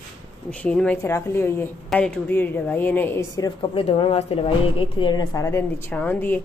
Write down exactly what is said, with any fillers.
Machine में इतने रख ली हुई है। पहले टूटी हुई लगाई है, ये सिर्फ कपड़े धोने वास्ते लगाई है कि इतने जो सारा दिन दी छां होंदी है